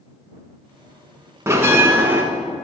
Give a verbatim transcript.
(no speech)